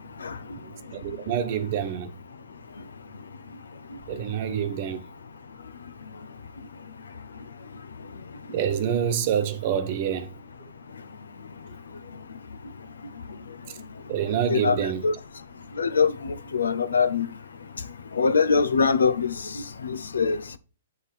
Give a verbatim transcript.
They did not give them. They did not give them. There is no such odd here. They did not Okay, give now let's them. just let's just move to another league. Or let's just round up this this uh,